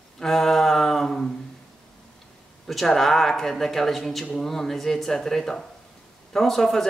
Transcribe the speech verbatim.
um, do Charaka, daquelas vinte gunas, etc e tal. Então é só fazer